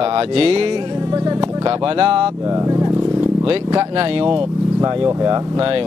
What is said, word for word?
Haji, Muka Balak, Rika Nayuh. Nayuh ya. Nayuh.